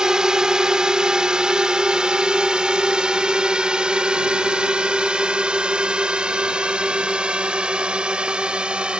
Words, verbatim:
(no speech)